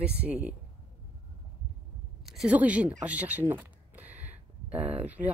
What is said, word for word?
ses, ses origines. Ah, j'ai cherché le nom. Euh, je voulais